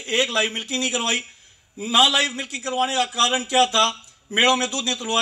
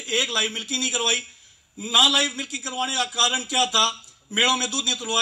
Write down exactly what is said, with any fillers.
एक live milking नहीं करवाई। ना लाइव मिल्किंग करवाने का कारण क्या था? मेड़ों में दूध नहीं तुलवाया।